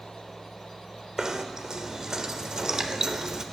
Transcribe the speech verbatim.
(no speech)